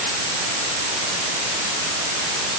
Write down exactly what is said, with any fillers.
(no speech)